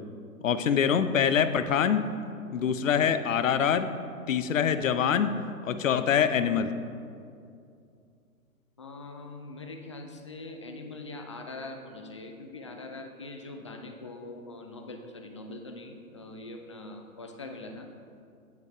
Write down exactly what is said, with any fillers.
Option दे रहा हूँ, पहला है पठान, दूसरा है आरआरआर, तीसरा है जवान और चौथा है एनिमल। मेरे ख्याल से एनिमल या आरआरआर होना चाहिए, क्योंकि आरआरआर के जो गाने को नोबेल सॉरी नोबेल तो नहीं, ये अपना ऑस्कर मिला था।